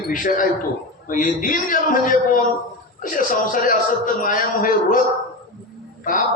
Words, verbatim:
विषय ऐकतो तो ये दीनजन म्हणजे कोण? असे संसारी असत तर मायामोहे व्रत ताप